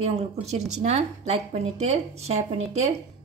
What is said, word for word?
உங்களுக்கு பிடிச்சிருந்துச்சுன்னா லைக் பண்ணிவிட்டு ஷேர் பண்ணிவிட்டு